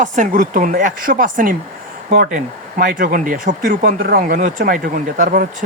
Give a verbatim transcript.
Percent গুরুত্বপূর্ণ, একশো percent important mitochondria. শক্তি রূপান্তরের অঙ্গাণু হচ্ছে মাইটোকন্ড্রিয়া। তারপর হচ্ছে